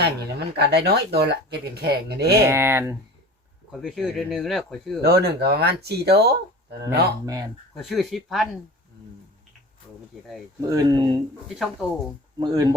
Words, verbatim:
ใช่นี่มันก็ได้น้อยโตละจะเป็นแข่งกันดิแมนคนไปชื่อเดือนหนึ่งแล้วคนชื่อโลหนึ่งก็ประมาณสี่โตเนาะแมนคนชื่อสิบพันมืออื่นที่ช่องตูมืออื่น